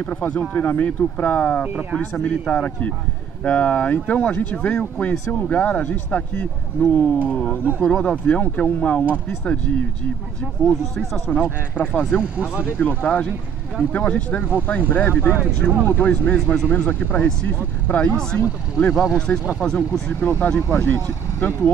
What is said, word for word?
para fazer um treinamento para a Polícia Militar aqui. Uh, então a gente veio conhecer o lugar, a gente está aqui no, no Coroa do Avião, que é uma, uma pista de, de, de pouso sensacional para fazer um curso de pilotagem. Então a gente deve voltar em breve, dentro de um ou dois meses mais ou menos, aqui para Recife, para aí sim levar vocês para fazer um curso de pilotagem com a gente. Tanto